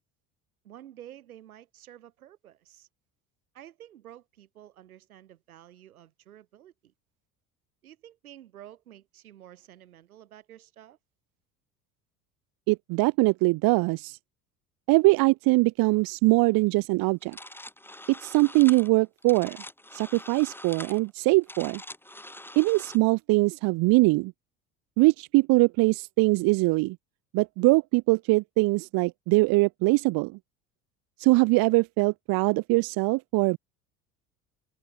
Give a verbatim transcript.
One day they might serve a purpose. I think broke people understand the value of durability. Do you think being broke makes you more sentimental about your stuff? It definitely does. Every item becomes more than just an object. It's something you work for, sacrifice for, and save for. Even small things have meaning. Rich people replace things easily, but broke people treat things like they're irreplaceable. So, have you ever felt proud of yourself for?